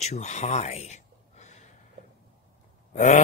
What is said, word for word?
too high. Ugh.